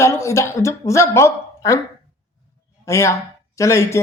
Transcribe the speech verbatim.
ચાલુ ઇધર ઉધર बहुत અહીંયા चलो